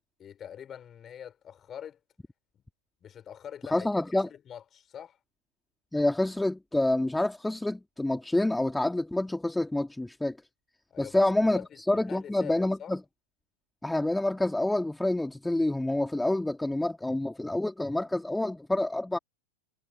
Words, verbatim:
إيه تقريبا ان هي اتأخرت، مش اتأخرت، لا خلاص هي هتلاقي. خسرت ماتش صح؟ هي خسرت آه، مش عارف خسرت ماتشين او اتعادلت ماتش وخسرت ماتش مش فاكر. ايوه بس هي بس عموما دلوقتي اتخسرت الاهلي واحنا بقينا سابع صح؟ مركز. احنا بقينا مركز اول بفرق نقطتين ليهم. هو في الاول بقى كانوا مركز هم في الاول كانوا مركز اول بفرق اربع